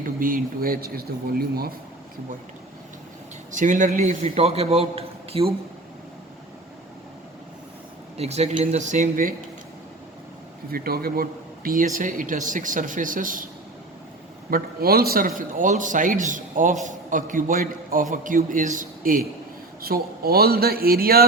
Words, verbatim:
into B into H is the volume of cuboid. Similarly, if we talk about cube, exactly in the same way, if we talk about T S A, it has six surfaces, but all surface, all sides of a cuboid of a cube is A. So all the areas